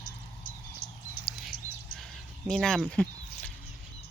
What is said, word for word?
มีน้ำ